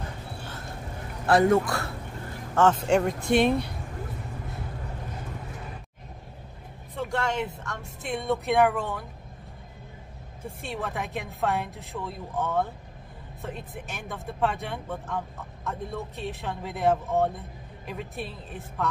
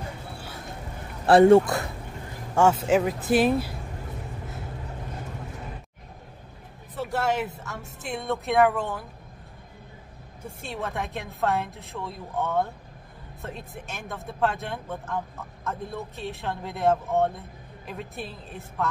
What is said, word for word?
a look of everything. So guys, I'm still looking around to see what I can find to show you all. So it's the end of the pageant, but I'm at the location where they have all the, everything is packed.